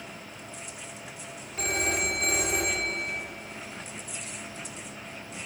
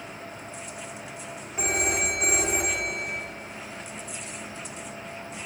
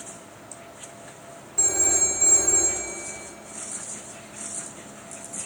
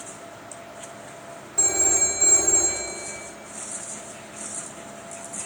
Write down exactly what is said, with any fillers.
(no speech)